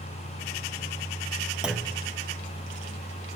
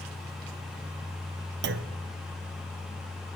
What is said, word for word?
(no speech)